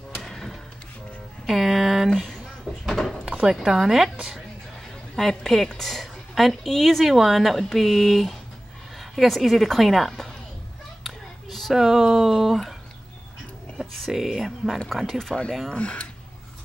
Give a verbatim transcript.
and clicked on it. I picked an easy one that would be, I guess, easy to clean up. So let's see, might have gone too far down.